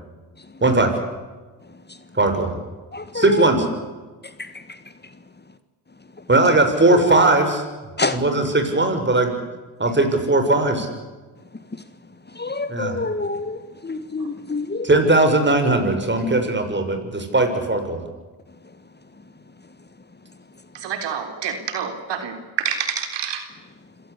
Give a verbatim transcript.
One five. Power play. Six ones. Well, I got four fives. It wasn't six ones, but I, I'll take the four fives. Yeah. ten thousand nine hundred, so I'm catching up a little bit, despite the Farkle. Select all. Dim. Roll. Button.